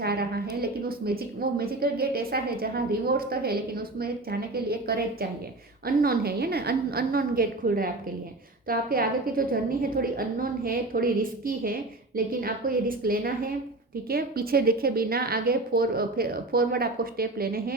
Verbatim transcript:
जा रहा है, लेकिन उस मैजिक वो मैजिकल गेट ऐसा है जहाँ रिवॉर्ड्स तो है लेकिन उसमें जाने के लिए करेज चाहिए, अननोन है ये ना, अननोन गेट खुल रहा है आपके लिए। तो आपके आगे की जो जर्नी है थोड़ी अननोन है, थोड़ी रिस्की है, लेकिन आपको ये रिस्क लेना है, ठीक है। पीछे देखे बिना आगे फोर फॉरवर्ड आपको स्टेप लेने हैं।